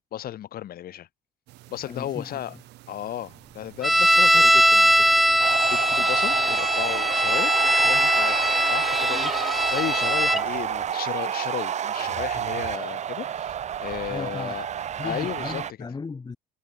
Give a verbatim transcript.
بصل المكرمل يا باشا. البصل ده هو ساعة اه ده, ده بس هو سهل جدا على فكرة. تجيب البصل وتقطعه شرايح شرايح كده ايه زي شرايح الايه الشرا- الشرايط، مش الشرايح اللي هي كده. آه ايوه بالظبط كده.